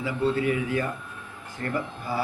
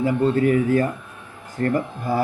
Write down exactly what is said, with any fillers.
നമ്പൂതിരി എഴുതിയ ശ്രീമദ്